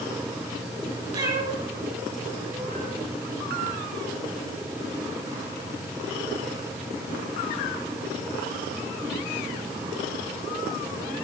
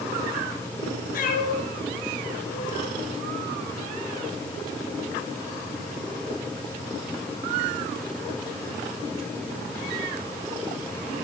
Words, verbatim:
(no speech)